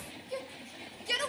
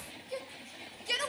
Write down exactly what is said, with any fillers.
Get, get